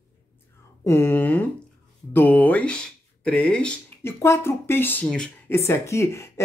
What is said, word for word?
Um, dois, três e quatro peixinhos. Esse aqui é